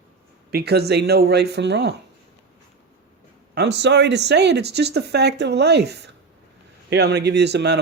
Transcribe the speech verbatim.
because they know right from wrong. I'm sorry to say it, it's just a fact of life. Here, I'm going to give you this amount of